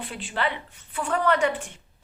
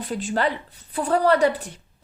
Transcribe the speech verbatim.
fait du mal, faut vraiment adapter.